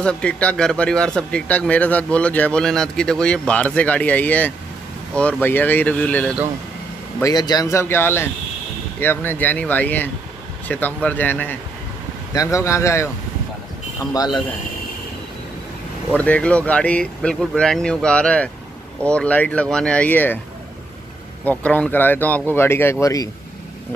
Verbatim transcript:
सब ठीक ठाक, घर परिवार सब ठीक ठाक। मेरे साथ बोलो जय भोलेनाथ की। देखो ये बाहर से गाड़ी आई है और भैया का ही रिव्यू ले लेता हूँ। भैया जैन साहब क्या हाल है? ये अपने जैनी भाई हैं, सितंबर जैन है। जैन साहब कहाँ से आए हो? अम्बाला से। और देख लो गाड़ी बिल्कुल ब्रांड न्यू कार है और लाइट लगवाने आई है। वॉक राउंड करा देता हूँ आपको गाड़ी का एक बार ही।